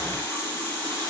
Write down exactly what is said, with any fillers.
(no speech)